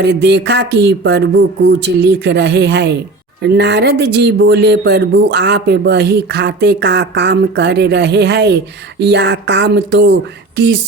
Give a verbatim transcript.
देखा कि प्रभु कुछ लिख रहे हैं। नारद जी बोले, प्रभु आप बही खाते का काम कर रहे हैं या काम तो किस